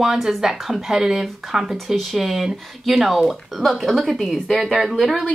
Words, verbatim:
Wands is that competitive competition, you know. Look look at these, they're they're literally